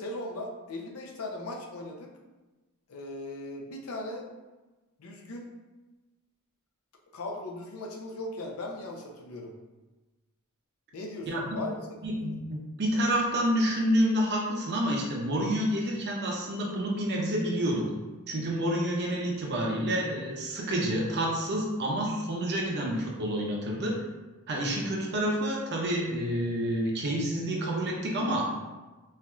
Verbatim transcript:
Sezonda elli beş tane maç oynadık. Ee, bir tane düzgün kadro, düzgün maçımız yok yani. Ben mi yanlış hatırlıyorum? Ne diyorsun? Yani, bir, bir taraftan düşündüğümde haklısın ama işte Mourinho gelirken de aslında bunu bir nebze biliyorduk. Çünkü Mourinho genel itibariyle sıkıcı, tatsız ama sonuca giden bir futbol oynatırdı. Ha, işin kötü tarafı tabii e, keyifsizliği kabul ettik ama